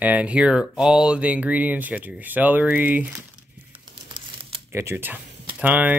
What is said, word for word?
And here are all of the ingredients. You got your celery, got your thyme.